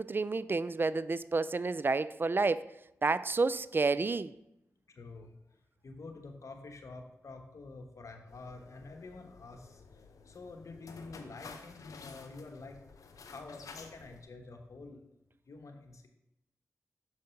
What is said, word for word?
three meetings whether this person is right for life. That's so scary. True. You go to the coffee shop, talk uh, for an hour, and everyone asks, "So, did you like him?" Uh, you are like, "How how can I judge a whole human in six?"